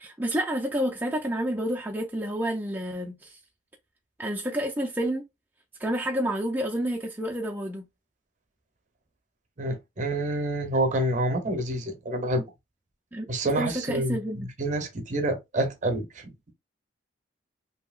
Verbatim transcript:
بس لأ على فكرة هو ك ساعتها كان عامل برضه حاجات اللي هو ال أنا مش فاكرة اسم الفيلم، بس كان عامل حاجة مع روبي أظن هي كانت في الوقت ده برضه. م- م- هو كان عامة لذيذ يعني، أنا بحبه. بس بس أنا أنا مش حاسس فاكرة اسم إن الفيلم. في ناس كتيرة أتقل في